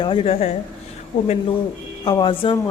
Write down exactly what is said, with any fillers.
ਆ ਜਿਹੜਾ ਹੈ ਉਹ ਮੈਨੂੰ ਆਵਾਜ਼ਾਂ